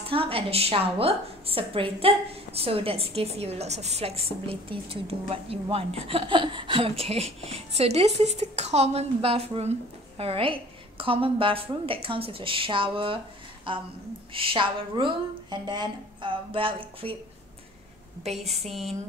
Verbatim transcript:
bathtub and the shower separated, so that's give you lots of flexibility to do what you want. Okay, so this is the common bathroom. Alright, common bathroom that comes with a shower, um, shower room, and then a well equipped basin